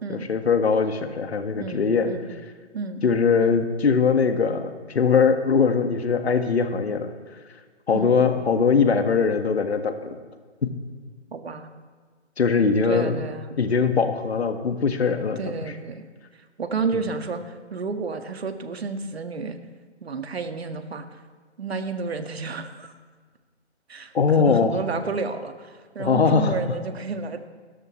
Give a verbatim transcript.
就谁分高就选谁，还有那个职业，嗯，就是据说那个评分，如果说你是 I T 行业的，好多、嗯、好多一百分的人都在那等着，好吧，就是已经对对已经饱和了，不不缺人了。对对对，我刚刚就想说，如果他说独生子女网开一面的话，那印度人他就可能很多来不了了，然后中国人呢就可以来